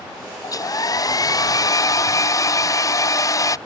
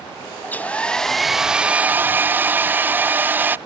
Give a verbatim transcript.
(no speech)